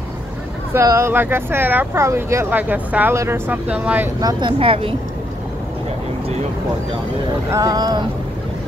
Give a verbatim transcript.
So, like I said, I'll probably get like a salad or something, like nothing heavy. Um,